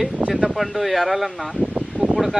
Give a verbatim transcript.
చింతపండు ఎర్రలన్న కుక్కుడుకాయ